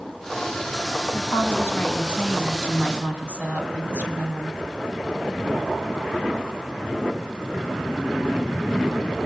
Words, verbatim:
The song isn't great in playing, you might want to set up and put it